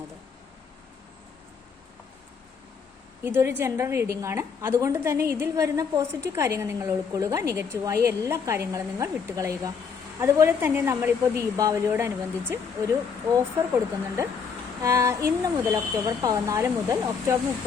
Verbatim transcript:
ഇതൊരു general reading ആണ്. അതുകൊണ്ട് തന്നെ ഇതിൽ വരുന്ന പോസിറ്റീവ് കാര്യങ്ങൾ നിങ്ങൾ ഉൾക്കൊള്ളുക, നെഗറ്റീവായ എല്ലാ കാര്യങ്ങളും നിങ്ങൾ വിട്ടുകളയുക. അതുപോലെ തന്നെ നമ്മളിപ്പോൾ ദീപാവലിയോടനുബന്ധിച്ച് ഒരു ഓഫർ കൊടുക്കുന്നുണ്ട്. ഇന്ന് മുതൽ ഒക്ടോബർ പതിനാല് മുതൽ ഒക്ടോബർ